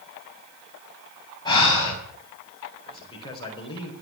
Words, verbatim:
Because I believe